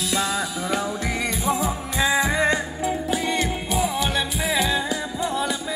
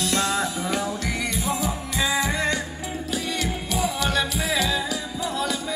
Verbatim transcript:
บ้านเราดีของแอรีบพ่อและแม่พ่อและแม่